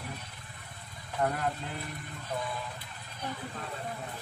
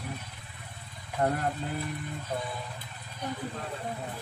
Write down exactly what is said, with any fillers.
ทำให้ครับหนึ่งสอง